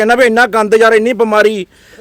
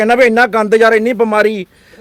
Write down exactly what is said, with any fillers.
ਕਹਿੰਦਾ ਵੀ ਇੰਨਾ ਗੰਦ ਯਾਰ, ਇੰਨੀ ਬਿਮਾਰੀ